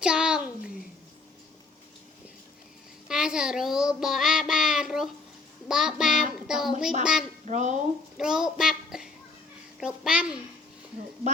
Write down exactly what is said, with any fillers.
chong a sờ rô bò a ba rô bò ba tô mi banh rô rô bắp rô băm